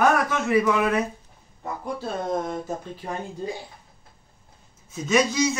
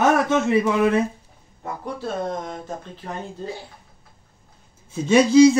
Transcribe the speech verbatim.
Ah, attends, je voulais boire le lait. Par contre, euh, t'as pris qu'un litre de lait. C'est bien dit.